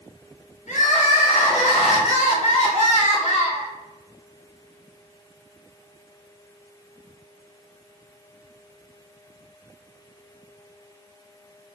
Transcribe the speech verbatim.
(no speech)